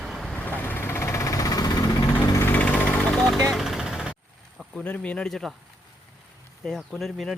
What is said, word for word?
Okay അക്കൂനൊരു മീൻ അടിച്ചട്ടാ. ഏ അക്കൂനൊരു മീൻ